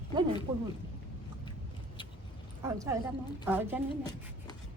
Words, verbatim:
Cái này con hụt. Ở trời ra nó, ở chân nữa nè.